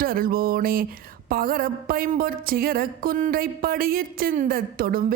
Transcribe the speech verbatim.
பெற்றருள்வோனே பகரப்பைம்பொற் சிகரக் குன்றைப் படியிற் சிந்தத் தொடும்